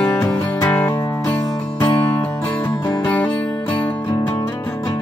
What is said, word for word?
(no speech)